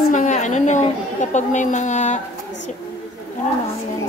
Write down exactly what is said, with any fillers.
Mga ano no, kapag may mga ano no, yan.